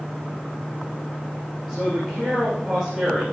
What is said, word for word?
So the care of posterity